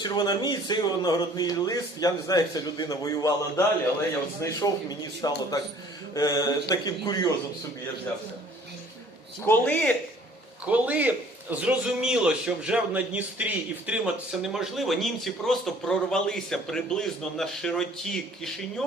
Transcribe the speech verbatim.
Червоноармійці, це його нагородний лист, я не знаю, як ця людина воювала далі, але я от знайшов, мені стало так, е, таким курйозом собі я взявся. Коли, коли зрозуміло, що вже на Дністрі і втриматися неможливо, німці просто прорвалися приблизно на широті Кишиньова,